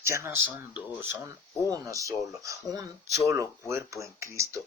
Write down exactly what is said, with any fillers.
Ya no son dos, son uno solo, un solo cuerpo en Cristo.